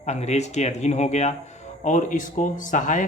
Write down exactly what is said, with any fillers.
अंग्रेज के अधीन हो गया और इसको सहायक